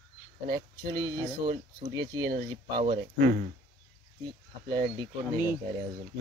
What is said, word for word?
पण ऍक्च्युअली जी सूर्याची energy power आहे ती आपल्याला डिकोड नाही करता अजून.